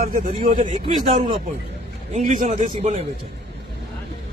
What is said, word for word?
જે દરિયો છે એકવીસ દારૂના પોઈન્ટ ઇંગ્લિશ અને દેશી બંને વેચે.